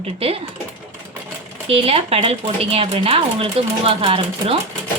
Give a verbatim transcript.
போட்டுட்டு கீழே பெடல் போட்டிங்க அப்படின்னா உங்களுக்கு மூவ் ஆக ஆரம்பிச்சிடும்.